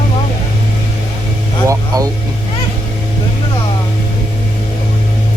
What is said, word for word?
Wow.